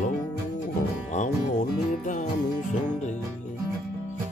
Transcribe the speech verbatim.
Lord, I'm gonna live down there someday.